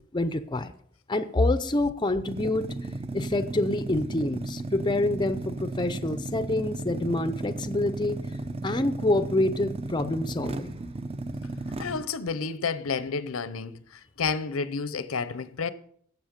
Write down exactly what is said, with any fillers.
when required, and also contribute effectively in teams, preparing them for professional settings that demand flexibility and cooperative problem solving. I also believe that blended learning can reduce academic pressure